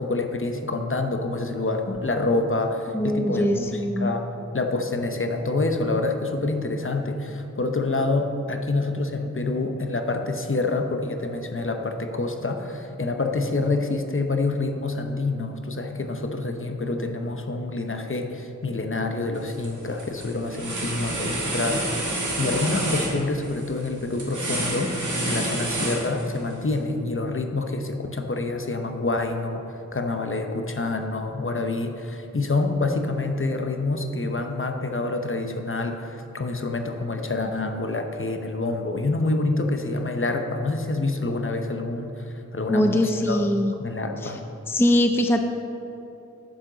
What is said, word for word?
poco la experiencia y contando cómo es ese lugar, ¿no? La ropa, el tipo de Oye, sí. música, la puesta en escena, todo eso, la verdad es que es súper interesante. Por otro lado, aquí nosotros en Perú, en la parte sierra, porque ya te mencioné la parte costa, en la parte sierra existe varios ritmos andinos. Tú sabes que nosotros aquí en Perú tenemos un linaje milenario de los incas que estuvieron hace muchísimos años atrás. Y algunas costumbres, sobre todo en el Perú profundo, en la zona sierra, se mantienen. Y los ritmos que se escuchan por allá se llaman huayno, carnavales cuchano, guarabí. Y son básicamente ritmos que van más pegados a lo tradicional, con instrumentos como el charango, la quena, el bombo. Y uno muy bonito que se llama el arpa. No sé si has visto alguna vez algún, alguna Oye, música sí. con el arpa. Sí, fíjate.